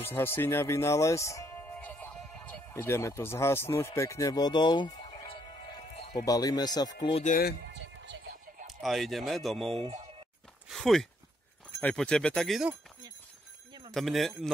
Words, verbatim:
Zhasíňa vynález. Ideme to zhasnúť pekne vodou. Pobalíme sa v kľude a ideme domov. Fuj, aj po tebe tak idú? Nie, nemám. Tam mne, no